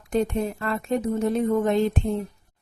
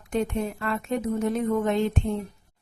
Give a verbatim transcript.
थे, आंखें धुंधली हो गई थीं।